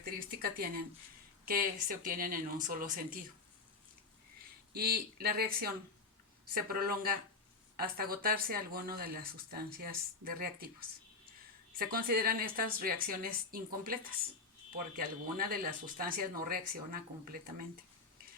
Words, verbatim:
característica tienen que se obtienen en un solo sentido. Y la reacción se prolonga hasta agotarse alguno de las sustancias de reactivos. Se consideran estas reacciones incompletas, porque alguna de las sustancias no reacciona completamente.